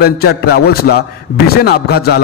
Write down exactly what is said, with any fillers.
त्यांच्या ट्रॅव्हल्सला भीषण अपघात झाला.